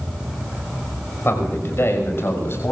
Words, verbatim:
Probably today the total is four